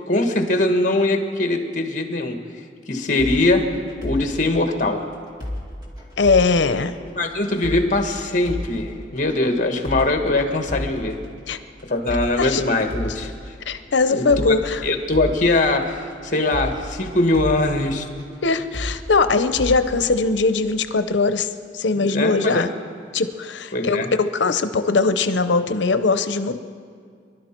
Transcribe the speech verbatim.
com certeza não ia querer ter de jeito nenhum, que seria o de ser imortal. É... Imagina tu viver para sempre. Meu Deus, acho que uma hora eu ia cansar de viver. Eu falo, não, não aguento mais. Essa foi boa. Eu tô aqui há, sei lá, cinco mil anos. Não, a gente já cansa de um dia de vinte e quatro horas. Você imaginou é, já? É. Tipo, eu, é. eu canso um pouco da rotina, volta e meia, eu gosto de mudar.